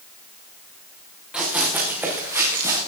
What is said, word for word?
(no speech)